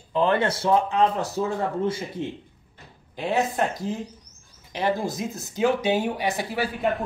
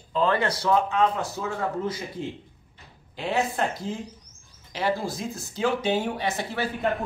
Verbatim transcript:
Olha só a vassoura da bruxa aqui. Essa aqui é dos itens que eu tenho. Essa aqui vai ficar com